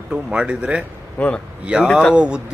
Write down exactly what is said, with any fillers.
ಮಾಡಿದ್ರೆ ಯಾವ ಉದ್ಯೋಗ